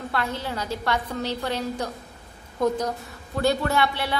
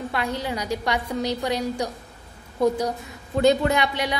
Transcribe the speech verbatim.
पाहिलं ना ते पाच मे पर्यंत होतं. पुढे पुढे आपल्याला